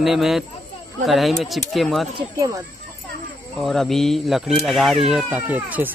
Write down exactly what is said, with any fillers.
में कढ़ाई में चिपके मत चिपके मत और अभी लकड़ी लगा रही है ताकि अच्छे से